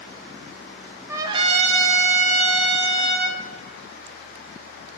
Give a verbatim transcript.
(no speech)